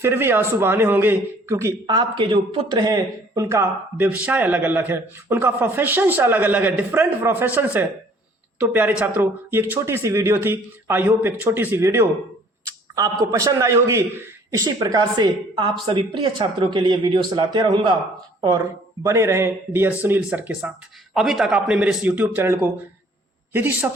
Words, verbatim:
फिर भी आंसू बहाने होंगे, क्योंकि आपके जो पुत्र हैं उनका व्यवसाय अलग अलग है, उनका प्रोफेशंस अलग अलग है, डिफरेंट प्रोफेशंस है। तो प्यारे छात्रों, ये एक छोटी सी वीडियो थी। आई होप एक छोटी सी वीडियो आपको पसंद आई होगी। इसी प्रकार से आप सभी प्रिय छात्रों के लिए वीडियो चलाते रहूंगा और बने रहें डियर सुनील सर के साथ। अभी तक आपने मेरे इस यूट्यूब चैनल को यदि सब